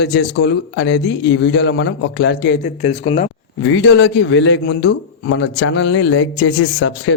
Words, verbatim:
చేసుకోవాలి అనేది ఈ వీడియోలో మనం ఒక క్లారిటీ అయితే తెలుసుకుందాం. వీడియోలోకి వెళ్ళే ముందు మన ఛానల్ని లైక్ చేసి సబ్స్క్రైబ్